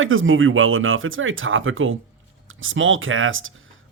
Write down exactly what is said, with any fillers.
like this movie well enough. It's very topical. Small cast.